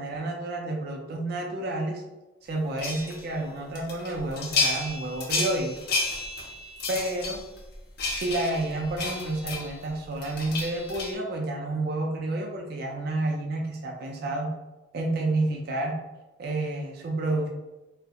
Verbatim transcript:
manera natural de productos naturales, se puede decir que de alguna otra forma el huevo será un huevo criollo. Pero si la gallina, por ejemplo, se alimenta solamente de purina, pues ya no es un huevo criollo porque ya es una gallina que se ha pensado en tecnificar eh, su producto.